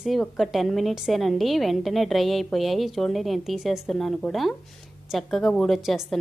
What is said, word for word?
ఒక టెన్ మినిట్సేనండి వెంటనే డ్రై అయిపోయాయి. చూడండి నేను తీసేస్తున్నాను కూడా, చక్కగా ఊడొచ్చేస్తున్నాయి.